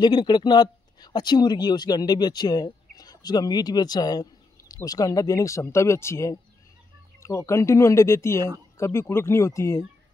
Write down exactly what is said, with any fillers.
लेकिन कड़कनाथ अच्छी मुर्गी है, उसके अंडे भी अच्छे हैं, उसका मीट भी अच्छा है, उसका अंडा देने की क्षमता भी अच्छी है, वो कंटिन्यू अंडे देती है, कभी कुड़क नहीं होती है।